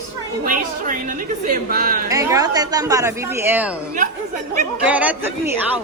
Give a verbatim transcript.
Waist trainer. Nigga said bye. Hey, girl said something about a B B L. Girl, that took me out.